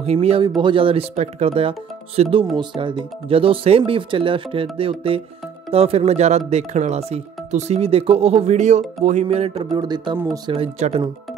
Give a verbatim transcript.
ਹਿਮੀਆ ਵੀ ਬਹੁਤ ਜ਼ਿਆਦਾ ਰਿਸਪੈਕਟ ਕਰਦਾ ਆ ਸਿੱਧੂ ਮੂਸੇਵਾਲੇ ਦੀ। ਜਦੋਂ ਸੇਮ ਬੀਫ ਚੱਲਿਆ ਸਟੇਜ ਦੇ ਉੱਤੇ ਤਾਂ ਫਿਰ ਨਜ਼ਾਰਾ ਦੇਖਣ ਵਾਲਾ ਸੀ। ਤੁਸੀਂ ਵੀ ਦੇਖੋ ਉਹ ਵੀਡੀਓ, ਬੋਹੀਮੀਆ ਨੇ ਟ੍ਰਿਬਿਊਟ ਦਿੱਤਾ ਮੂਸੇਵਾਲੇ ਜੱਟ ਨੂੰ।